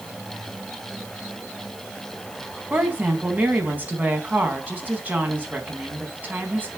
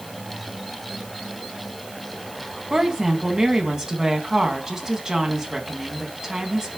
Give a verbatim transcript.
For example, Mary wants to buy a car, just as John is reckoning that the time has